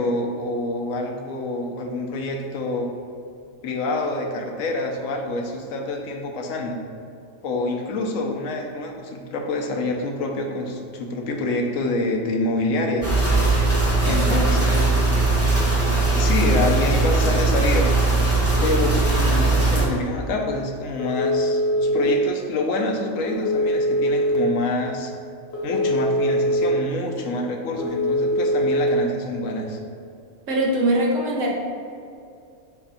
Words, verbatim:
o, o algo, algún proyecto privado de carreteras o algo, eso está todo el tiempo pasando. O incluso una, una constructora puede desarrollar su propio, su propio proyecto de, de inmobiliaria. Entonces, sí, alguien puede salir. Pero acá pues es como más, los proyectos, lo bueno de esos proyectos también es que tienen como más, mucho más financiación, mucho más recursos, entonces pues también las ganancias son buenas. Pero tú me recomendarías